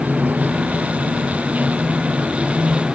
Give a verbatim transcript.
(no speech)